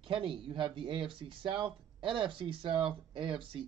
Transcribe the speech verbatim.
Kenny, you have the A F C South, N F C South, A F C